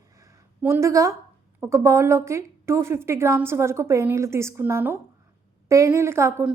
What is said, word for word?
ముందుగా ఒక బౌల్లోకి టూ ఫిఫ్టీ గ్రామ్స్ వరకు పేనీలు తీసుకున్నాను. పేనీలు కాకుండా